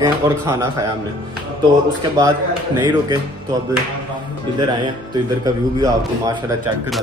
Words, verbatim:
और खाना खाया हमने, तो उसके बाद नहीं रुके, तो अब इधर आए हैं, तो इधर का व्यू भी आपको माशाल्लाह चेक करा